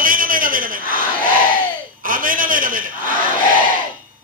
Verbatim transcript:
Amén, amén, amén, amén. Amén, amén, amén.